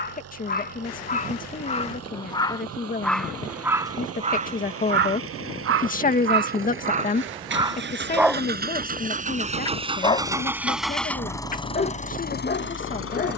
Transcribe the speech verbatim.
Pictures that he must be continually looking at, whether he will or not. And if the pictures are horrible, if he shudders as he looks at them, if the sight of them is worse than the pain of death to him, he must most never look. She was not herself ever